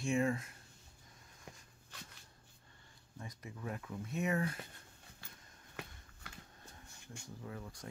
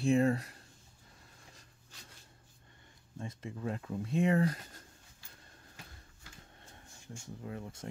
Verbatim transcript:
here. Nice big rec room here. This is where it looks like